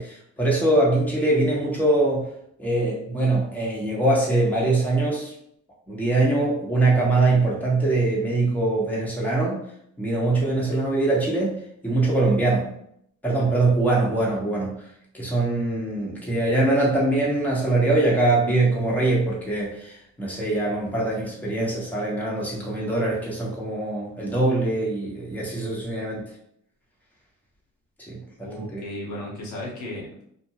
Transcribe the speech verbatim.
Por eso aquí en Chile viene mucho, eh, bueno, eh, llegó hace varios años, diez años, una camada importante de médicos venezolanos. Vino mucho venezolano a vivir a Chile y mucho colombiano. Perdón, perdón, cubano, cubano, cubano. Que son, que allá no eran tan bien asalariados y acá viven como reyes porque, no sé, ya con un par de años de experiencia salen ganando cinco mil dólares, que son como el doble y, y así sucesivamente. Sí, bastante Ok, bien. bueno, aunque sabes que